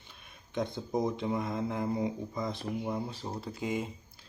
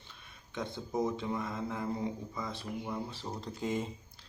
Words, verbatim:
กัสสโปจมหานาโมอุปาสุงวามโสตเก